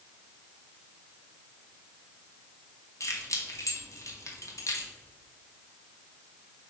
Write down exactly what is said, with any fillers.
(no speech)